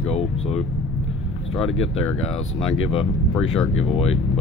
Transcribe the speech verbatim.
goal. So let's try to get there, guys, and I give a free shirt giveaway.